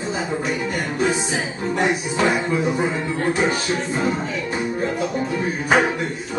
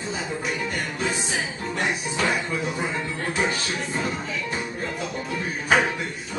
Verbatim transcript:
Collaborate and listen. Nice is back with a brand new edition. Got the whole community.